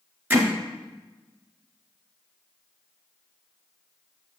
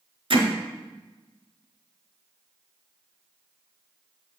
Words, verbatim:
(no speech)